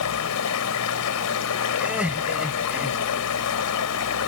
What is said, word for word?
(no speech)